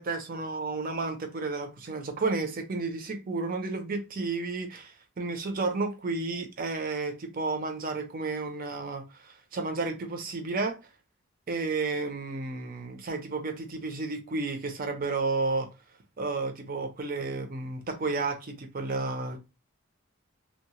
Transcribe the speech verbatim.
te sono un amante pure della cucina giapponese, quindi di sicuro uno degli obiettivi del mio soggiorno qui è tipo mangiare come un, cioè mangiare il più possibile e mm, sai, tipo piatti tipici di qui che sarebbero eh, tipo quelle mm, takoyaki, tipo il